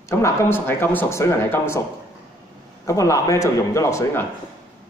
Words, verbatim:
咁鈉金屬係金屬，水銀係金屬，咁個鈉咧就溶咗落水銀。